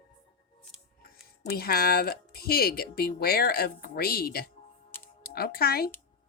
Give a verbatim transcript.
We have pig, beware of greed. Okay.